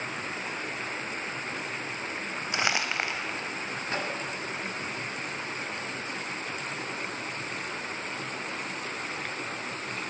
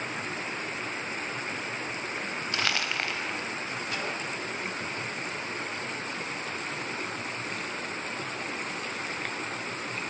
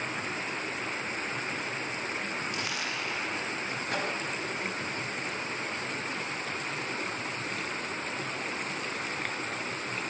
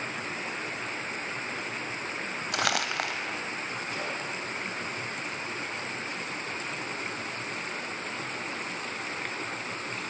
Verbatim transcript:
(no speech)